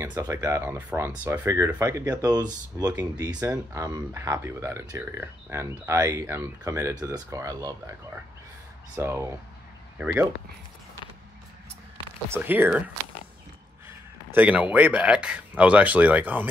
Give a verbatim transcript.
and stuff like that on the front. So I figured if I could get those looking decent, I'm happy with that interior. And I am committed to this car. I love that car. So here we go. So here, taking it way back, I was actually like, oh man,